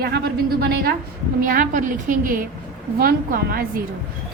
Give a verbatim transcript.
यहाँ पर बिंदु बनेगा, हम यहाँ पर लिखेंगे वन कॉमा ज़ीरो।